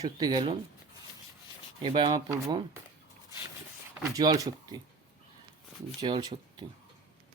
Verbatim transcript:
শক্তি গেল। এবার আমরা পড়ব জল শক্তি। জল শক্তি